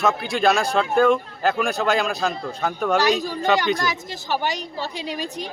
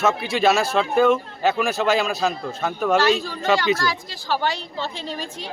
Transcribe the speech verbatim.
সব কিছু জানার সত্ত্বেও এখনো সবাই আমরা শান্ত শান্তভাবেই সব কিছু আজকে সবাই পথে নেমেছি।